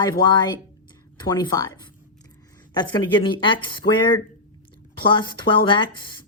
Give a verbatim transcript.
five y, twenty-five. That's going to give me x squared plus twelve x